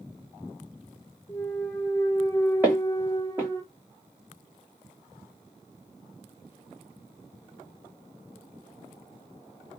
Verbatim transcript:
(no speech)